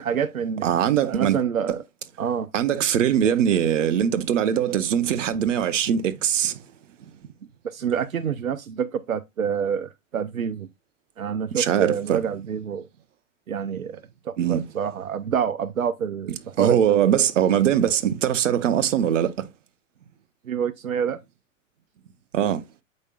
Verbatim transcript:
حاجات من دي. آه عندك يعني مثلا لا اه عندك فريم يا ابني اللي انت بتقول عليه دوت الزوم فيه لحد مية وعشرين اكس. بس اكيد مش بنفس الدقه بتاعت بتاعت فيفو. يعني انا مش شفت عارف مراجعه الفيفو يعني تحفه بصراحه. ابدعوا ابدعوا في الحوار هو ده. بس هو مبدئيا بس انت تعرف سعره كام اصلا ولا لا؟ فيفو اكس مية ده اه